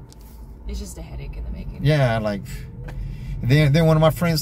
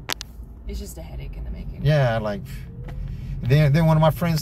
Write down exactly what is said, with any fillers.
It's just a headache in the making. Yeah, like, then, then one of my friends